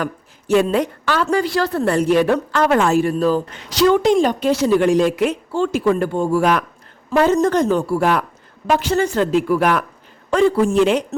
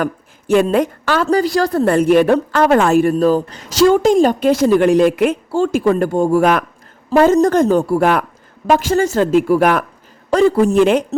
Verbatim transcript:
എന്ന് ആത്മവിശ്വാസം നൽകിയതും അവളായിരുന്നു. ഷൂട്ടിംഗ് ലൊക്കേഷനുകളിലേക്ക് കൂട്ടിക്കൊണ്ടുപോകുക, മരുന്നുകൾ നോക്കുക, ഭക്ഷണം ശ്രദ്ധിക്കുക, ഒരു കുഞ്ഞിനെ